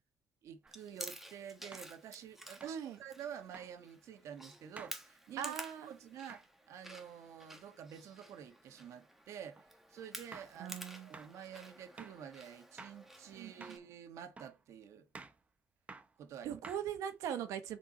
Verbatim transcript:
行く予定で、私私の体はマイアミに着いたんですけど、荷物ああ、があのどっか別のところへ行ってしまって、それであのマイアミで来るまでいちにち待ったっていうことがあり旅ます。行でなっちゃうのが一